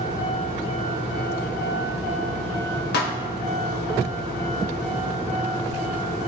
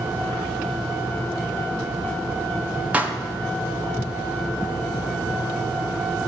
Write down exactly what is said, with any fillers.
(no speech)